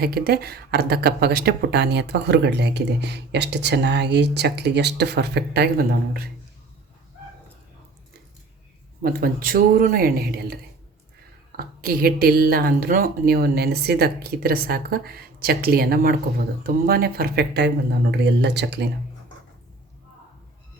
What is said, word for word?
ಹಾಕಿದ್ದೆ, ಅರ್ಧ ಕಪ್ಪಾಗಷ್ಟೇ ಪುಟಾಣಿ ಅಥವಾ ಹುರುಗಡ್ಲೆ ಹಾಕಿದೆ. ಎಷ್ಟು ಚೆನ್ನಾಗಿ ಚಕ್ಲಿ ಎಷ್ಟು ಪರ್ಫೆಕ್ಟಾಗಿ ಬಂದಾವ ನೋಡ್ರಿ. ಮತ್ತು ಒಂಚೂರೂ ಎಣ್ಣೆ ಹಿಡಿಯಲ್ರಿ. ಅಕ್ಕಿ ಹಿಟ್ಟಿಲ್ಲ ಅಂದರೂ ನೀವು ನೆನೆಸಿದ ಅಕ್ಕಿ ಇದ್ರೆ ಸಾಕು, ಚಕ್ಲಿಯನ್ನು ಮಾಡ್ಕೋಬೋದು. ತುಂಬಾ ಪರ್ಫೆಕ್ಟಾಗಿ ಬಂದಾವ ನೋಡ್ರಿ ಎಲ್ಲ ಚಕ್ಲಿನ.